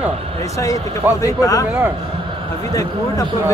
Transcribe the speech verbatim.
É isso aí, tem que aproveitar. Tem coisa melhor? A vida é curta, aproveita.